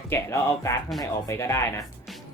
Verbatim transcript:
แกะแล้วเอาการ์ดข้างในออกไปก็ได้นะ